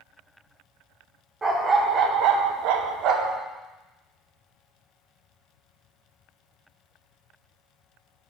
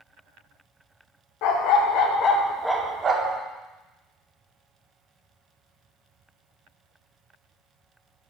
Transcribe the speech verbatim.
(no speech)